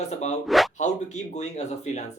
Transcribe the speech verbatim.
About how to keep going as a freelancer.